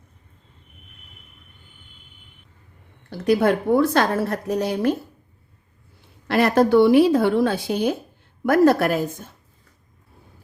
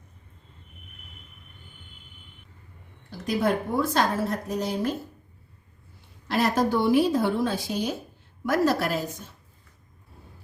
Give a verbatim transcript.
अगदी भरपूर सारण घातलेलं आहे मी. आणि आता दोन्ही धरून असे हे बंद करायचं.